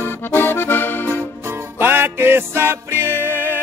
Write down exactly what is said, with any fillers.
pa' que se apriete.